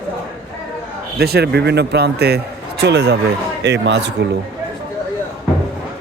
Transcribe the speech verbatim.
দেশের বিভিন্ন প্রান্তে চলে যাবে এই মাছগুলো।